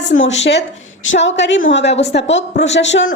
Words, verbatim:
মোর্শেদ, সহকারী মহাব্যবস্থাপক প্রশাসন